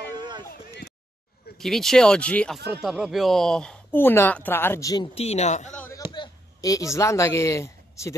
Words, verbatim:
Chi vince oggi affronta proprio una tra Argentina e Islanda che